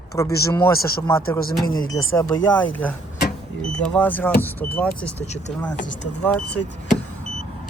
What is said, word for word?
Пробіжимося, щоб мати розуміння і для себе я, і для, і для вас зразу. сто двадцять, сто чотирнадцять, сто двадцять.